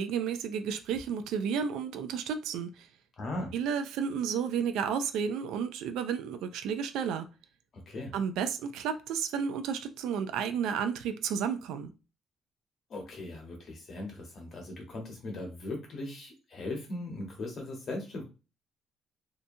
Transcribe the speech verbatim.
Regelmäßige Gespräche motivieren und unterstützen. Ah, Viele finden so weniger Ausreden und überwinden Rückschläge schneller. okay. Am besten klappt es, wenn Unterstützung und eigener Antrieb zusammenkommen. Okay, ja, wirklich sehr interessant. Also du konntest mir da wirklich helfen, ein größeres Selbstbe